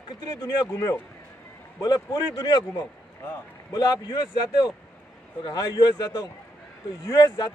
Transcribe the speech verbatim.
कितनी दुनिया घूमे हो? बोला पूरी दुनिया घुमाओ। हाँ। बोला आप यूएस जाते हो? तो हाँ यूएस जाता हूँ। तो यूएस जाते